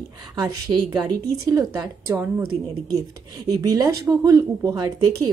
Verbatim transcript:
আর সেই গাড়িটি ছিল তার জন্মদিনের গিফট। এই বিলাসবহুল উপহার দেখে